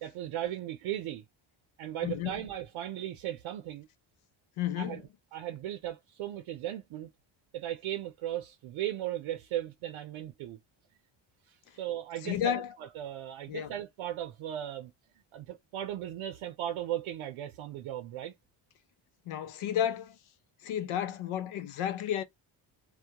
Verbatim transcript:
that was driving me crazy. And by the Mhm. time I finally said something, I Mhm. had I had built up so much resentment that I came across way more aggressive than I meant to. So I See guess that is that? part. Uh, I guess Yeah. that is part of uh, the part of business and part of working. I guess on the job, right? Now see that? See that's what exactly I